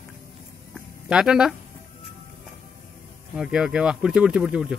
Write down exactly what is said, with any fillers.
ടാറ്റണ്ട. Okay okay വാ, പിടിച്ചു പിടിച്ചു പിടിച്ചു പിടിച്ചു.